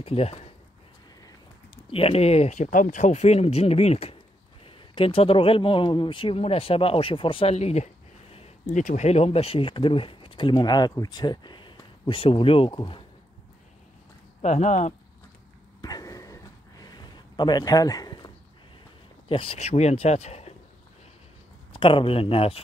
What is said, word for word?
يعني تيبقاو متخوفين ومتجنبينك، كينتظروا غير شي مناسبه او شي فرصه اللي اللي توحي لهم باش يقدروا يتكلموا معاك ويت... ويسولوك و... فهنا بطبيعه الحال خصك شويه انت تقرب للناس